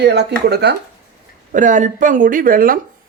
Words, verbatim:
ഇളക്കി കൊടുക്കാം. ഒരല്പം കൂടി വെള്ളം